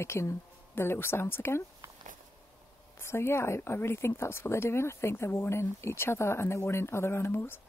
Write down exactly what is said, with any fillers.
making the little sounds again. So yeah, I, I really think that's what they're doing. I think they're warning each other and they're warning other animals.